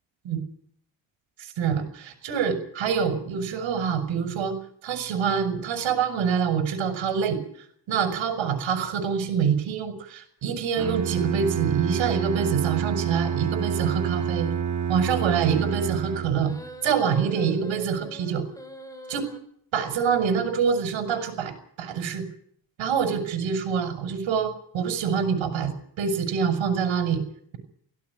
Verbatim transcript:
嗯。是，就是还有有时候哈，比如说他喜欢他下班回来了，我知道他累，那他把他喝东西每天用一天要用几个杯子，一下一个杯子，早上起来一个杯子喝咖啡，晚上回来一个杯子喝可乐，再晚一点一个杯子喝啤酒，就摆在那里那个桌子上到处摆摆的是，然后我就直接说了，我就说我不喜欢你把摆杯子这样放在那里，